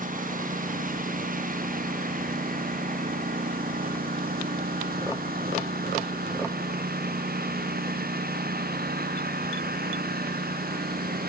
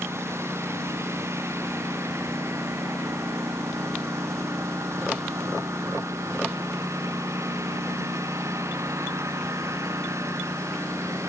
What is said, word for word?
(no speech)